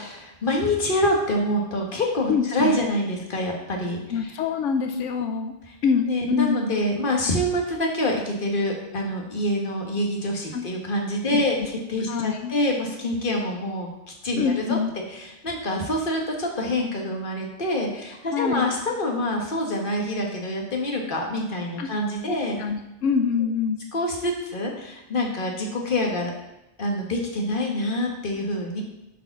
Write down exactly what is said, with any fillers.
毎日やろうって思うと結構うんうん。辛いじゃないですか、やっぱり。ま、そうなんですよ。うんで、なのうん。で、まあ、週末だけは行けてる、あの、家の家着女子っあ、ていう感じうんで設定しちゃっはい。て、もうスキンケアももうきっちりやうんうん。るぞって、なんかそうするとちょっと変化が生まれて、あ、じゃあ、まあ、はい。明日も、まあ、そうじゃない日だけどやってみるかみたいなあ、感じで、確かに。うんうんうん。少しずつ、なんか自己ケアが、あの、できてないなっていう風に